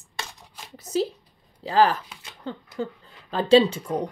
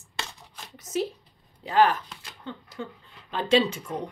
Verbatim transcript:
See? Yeah. Identical.